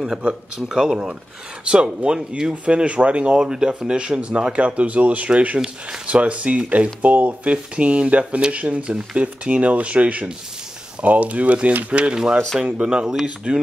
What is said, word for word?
and put some color on it. So when you finish writing all of your definitions, knock out those illustrations. So I see a full fifteen definitions and fifteen illustrations. All due at the end of the period. And last thing but not least, do not